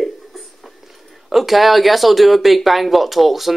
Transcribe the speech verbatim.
Okay, I guess I'll do a Big Bang Bot Talks on